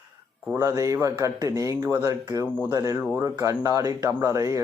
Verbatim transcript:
குலதெய்வ கட்டு நீங்குவதற்கு முதலில் ஒரு கண்ணாடி டம்ளரை